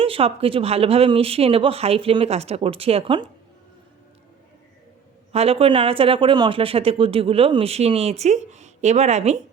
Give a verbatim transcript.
সব কিছু ভালোভাবে মিশিয়ে নেব। হাই ফ্লেমে কাজটা করছি এখন। ভালো করে নাড়াচাড়া করে মশলার সাথে কুচিগুলো মিশিয়ে নিয়েছি। এবার আমি